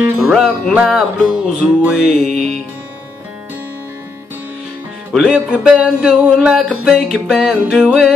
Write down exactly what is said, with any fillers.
rock my blues away. Well, if you've been doing like I think you've been doing,